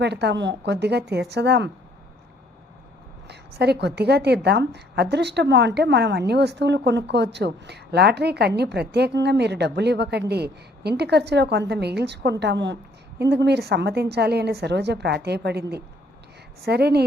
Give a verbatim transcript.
పెడతాము, కొద్దిగా తీర్చదాం. సరే కొద్దిగా తీద్దాం. అదృష్టం బాగుంటే మనం అన్ని వస్తువులు కొనుక్కోవచ్చు. లాటరీకి అన్నీ ప్రత్యేకంగా మీరు డబ్బులు ఇవ్వకండి. ఇంటి ఖర్చులో కొంత మిగిల్చుకుంటాము. ఇందుకు మీరు సమ్మతించాలి అని సరోజ ప్రాధేయపడింది. సరే నీ